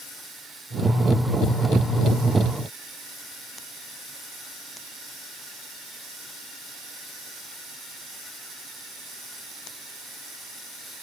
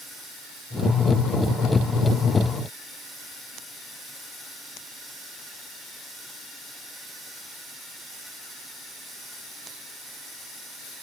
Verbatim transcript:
(no speech)